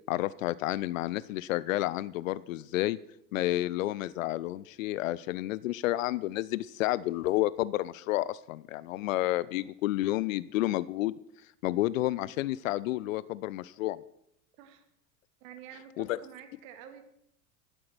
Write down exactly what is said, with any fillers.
عرّفته هيتعامل مع الناس اللي شغّالة عنده برضه إزاي، ما اللي هو ما يزعّلهمش عشان الناس دي مش شغّالة عنده، الناس دي بتساعده اللي هو يكبّر مشروعه أصلًا، يعني هم بييجوا كل يوم يدّوا له مجهود مجهودهم عشان يساعدوه اللي هو يكبّر مشروعه. صح، يعني أنا متّفقة وبس. معاك أوي